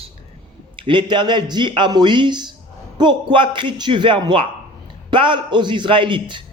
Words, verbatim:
L'Éternel dit à Moïse, « Pourquoi cries-tu vers moi? Parle aux Israélites